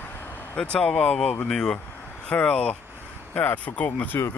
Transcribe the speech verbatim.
Het zal wel wat benieuwen. Geweldig. Ja, het voorkomt natuurlijk